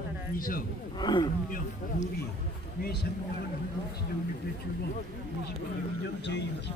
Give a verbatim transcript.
이석, 김경, 구비, 위 삼 력은 한국 지정률 배출과 이십팔 점 제육십